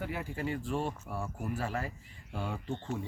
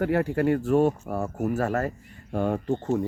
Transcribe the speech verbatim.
तर या ठिकाणी जो खून झाला आहे तो खून